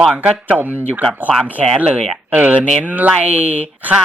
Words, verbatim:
ก่อนก็จมอยู่กับความแค้นเลยอ่ะเออเน้นไล่ฆ่า